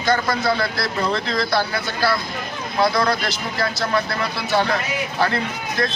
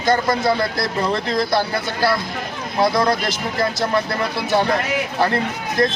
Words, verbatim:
लोकार्पण झालं ते भव्यदिव्यत आणण्याचं काम माधवराव देशमुख यांच्या माध्यमातून झालं आणि ते